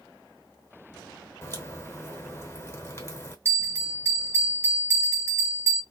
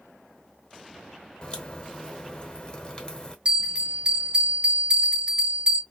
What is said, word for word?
(no speech)